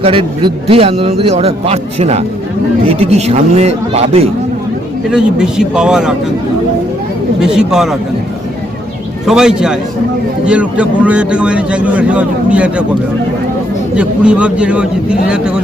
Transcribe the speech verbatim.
সরকারের বিরুদ্ধে আন্দোলনকারী অর্ডার পাচ্ছে না, এটা কি সামনে পাবে? এটা যে বেশি পাওয়ার আকাঙ্ক্ষা, বেশি পাওয়ার আকাঙ্ক্ষা সবাই চায় যে লোকটা পনেরো হাজার টাকা মাইনে চাকরি করে সে ভাবছে কুড়ি হাজার টাকা কবে হবে, যে কুড়ি ভাবছে সে ভাবছে তিরিশ হাজার টাকা